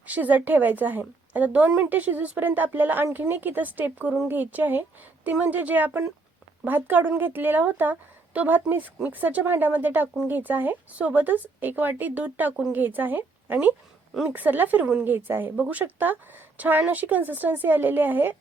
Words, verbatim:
शिजत ठेवायचं आहे. आता दोन मिनिटं शिजूसपर्यंत आपल्याला आणखीन एक इथं स्टेप करून घ्यायची आहे, ती म्हणजे जे आपण भात काढून घेतलेला होता तो भात मिक्स मिक्सरच्या भांड्यामध्ये टाकून घ्यायचा आहे. सोबतच एक वाटी दूध टाकून घ्यायचं आहे आणि मिक्सरला फिरवून घ्यायचं आहे. बघू शकता छान अशी कन्सिस्टन्सी आलेली आहे.